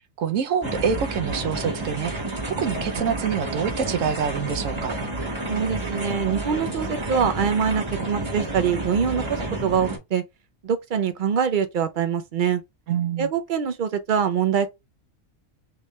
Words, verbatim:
こう日本と英語圏の小説でね、特に結末にはどういった違いがあるんでしょうか？そうですね。日本の小説は曖昧な結末でしたり、余韻を残すことが多くて、読者に考える余地を与えますね。うん。英語圏の小説は問題